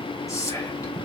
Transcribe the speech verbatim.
Sad.